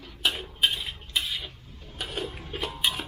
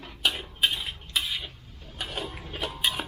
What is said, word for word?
(no speech)